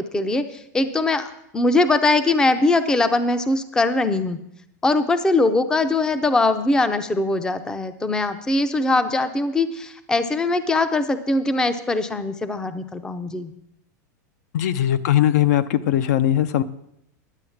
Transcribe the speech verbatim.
के लिए एक तो मैं मुझे पता है कि मैं भी अकेलापन महसूस कर रही हूँ और ऊपर से लोगों का जो है दबाव भी आना शुरू हो जाता है। तो मैं आपसे ये सुझाव चाहती हूँ कि ऐसे में मैं क्या कर सकती हूँ कि मैं इस परेशानी से बाहर निकल पाऊँ? जी। जी, जी, जी। कहीं न कहीं मैं आपकी परेशानी है सम